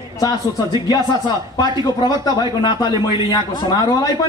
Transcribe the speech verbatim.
चासो छ, जिज्ञासा छ। पार्टीको प्रवक्ता भएको नाताले मैले यहाँको समारोहलाई पनि